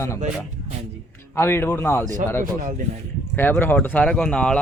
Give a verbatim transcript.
number ਆ ਹਾਂਜੀ ਆ ਵੇਟ ਬੂਟ ਨਾਲ ਦੇ ਸਾਰਾ ਕੁਝ ਨਾਲ ਦੇਣਾ ਜੀ ਫਾਈਬਰ ਹੌਟ ਸਾਰਾ ਕੁਝ ਨਾਲ